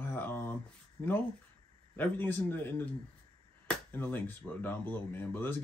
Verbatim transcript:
Um, you know, everything is in the in the in the links, bro, down below, man. But let's get